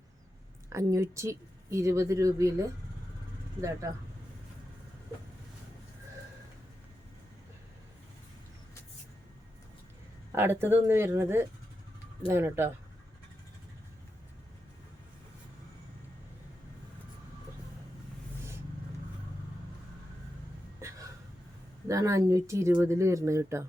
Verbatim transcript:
അഞ്ഞൂറ്റി ഇരുപത് രൂപയിൽ ഇതാട്ടോ. അടുത്തതൊന്ന് വരുന്നത് ഇതാണ് കേട്ടോ. ഇതാണ് അഞ്ഞൂറ്റി ഇരുപതിൽ വരുന്നത് കേട്ടോ.